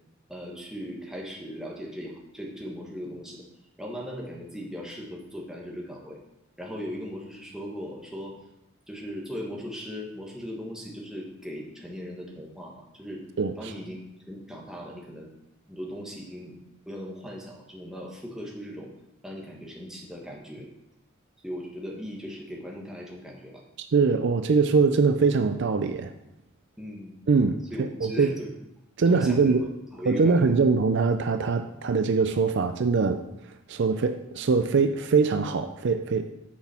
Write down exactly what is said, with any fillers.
呃去开始了解这一行这这个魔术这个东西的，然后慢慢的感觉自己比较适合做表演者这个岗位。然后有一个魔术师说过，说就是作为魔术师，魔术这个东西就是给成年人的童话嘛，就是当你已经长大了，你可能很多东西已经不用那么幻想了，就我们要复刻出这种让你感觉神奇的感觉。所以我就觉得意义就是给观众带来这种感觉吧。是哦，这个说的真的非常有道理耶。嗯，嗯，所以我非我非真的很认同，我真的很认同他他他他的这个说法，真的说的非说的非非常好，非非